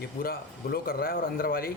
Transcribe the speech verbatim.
ये पूरा ग्लो कर रहा है और अंदर वाली